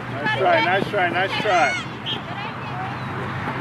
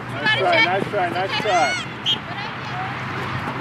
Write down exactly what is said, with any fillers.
Nice try, nice try, nice try.